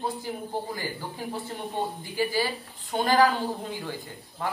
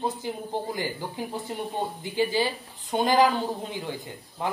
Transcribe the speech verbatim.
পশ্চিম উপকূলে দক্ষিণ পশ্চিম দিকে যে সোনেরার মরুভূমি রয়েছে।